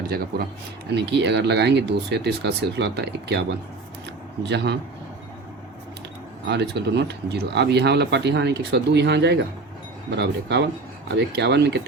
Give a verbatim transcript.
हर जगह पूरा, यानी कि अगर लगाएंगे दो से तो इसका सेल्फ आता है इक्यावन, जहाँ are equal to not zero. अब यहाँ वाला पार्ट यहाँ यानी कि एक सौ दो यहाँ आ जाएगा बराबर इक्यावन। अब इक्यावन में कितने